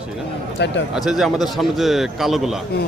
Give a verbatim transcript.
আচ্ছা, যে আমাদের সামনে যে কালোগুলা